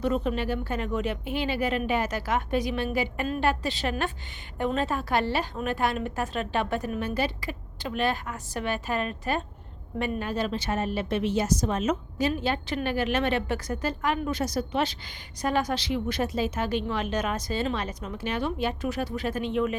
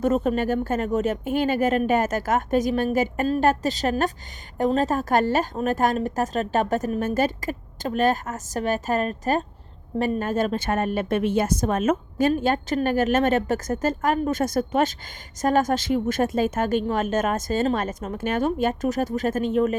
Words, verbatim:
ብሩክም ነገም ከነገ ወዲያም ይሄ ነገር እንዳያጠቃ በዚህ መንገድ እንዳትሸነፍ እውነታ ካለ እውነታን የምታስረዳበትን መንገድ ቁጭ ብለህ አስበህ ተረድተህ መናገር መቻል አለበት ብዬ አስባለሁ። ግን ያችን ነገር ለመደበቅ ስትል አንድ ውሸት ስትዋሽ ሰላሳ ሺህ ውሸት ላይ ታገኘዋለህ ራስን ማለት ነው። ምክንያቱም ያቺ ውሸት ውሸትን እየወለ